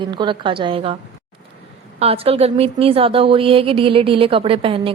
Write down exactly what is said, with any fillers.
इनको रखा जाएगा। आजकल गर्मी इतनी ज़्यादा हो रही है कि ढीले ढीले कपड़े पहनने